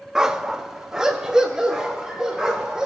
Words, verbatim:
(no speech)